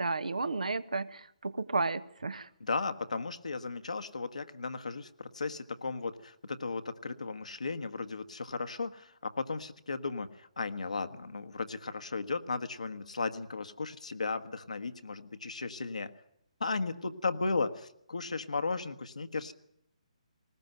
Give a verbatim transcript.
Да, и он на это покупается. Да, потому что я замечал, что вот я когда нахожусь в процессе таком вот, вот этого вот открытого мышления, вроде вот все хорошо, а потом все-таки я думаю, ай, не, ладно, ну вроде хорошо идет, надо чего-нибудь сладенького скушать, себя вдохновить, может быть, еще сильнее. А не тут-то было. Кушаешь мороженку, сникерс,